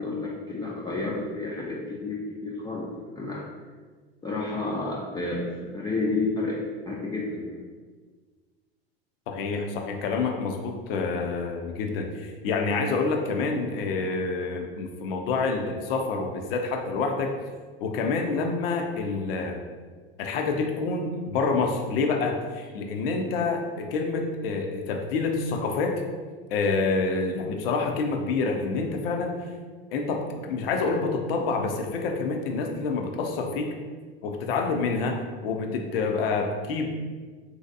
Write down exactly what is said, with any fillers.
أقول لك اللي هتغير فيها حاجات كتير كتير خالص. أنا صراحة آه، السفرية دي فرقت في حياتي جدا يعني. صحيح صحيح كلامك مظبوط آه، جدا. يعني عايز اقول لك كمان آه، في موضوع السفر وبالذات حتى لوحدك، وكمان لما ال- الحاجه دي تكون بره مصر. ليه بقى؟ لان انت كلمه آه، تبديله الثقافات آه، يعني بصراحه كلمه كبيره، لان انت فعلا انت بت- مش عايز اقول بتطبع، بس الفكره كمان الناس دي لما بتاثر فيك وبتتعلم منها وبتبقى